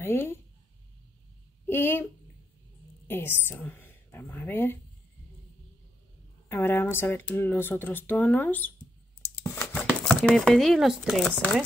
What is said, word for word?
ahí. Y eso, vamos a ver. Ahora vamos a ver los otros tonos que me pedí, los tres, ¿sabes?